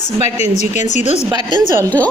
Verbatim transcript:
buttons. You can see those buttons also.